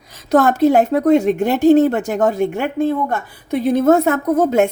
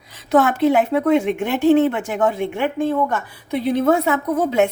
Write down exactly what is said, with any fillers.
तो आपकी लाइफ में कोई रिग्रेट ही नहीं बचेगा, और रिग्रेट नहीं होगा तो यूनिवर्स आपको वो ब्लेसिंग